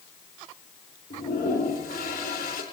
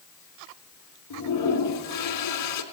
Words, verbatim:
(no speech)